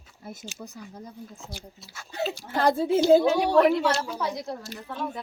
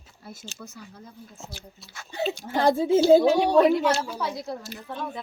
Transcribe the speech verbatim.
आई सोपं सांगायला पण कसं वाटत नाही. काजू दिले पाहिजे करून